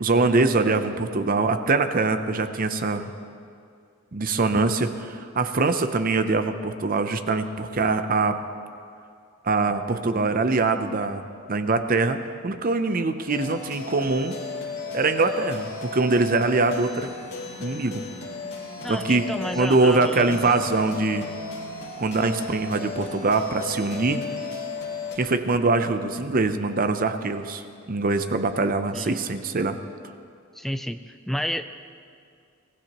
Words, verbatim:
Os holandeses odiavam Portugal, até naquela época já tinha essa dissonância. A França também odiava Portugal, justamente porque a, a, a Portugal era aliado da, da Inglaterra. O único inimigo que eles não tinham em comum era a Inglaterra, porque um deles era aliado, o outro era inimigo. Tanto que então, quando houve não... aquela invasão de quando a Espanha invadiu Portugal para se unir, quem foi que mandou ajuda? Os ingleses mandaram os arqueiros ingleses para batalhar lá, seiscentos, sei lá. Sim, sim. Mas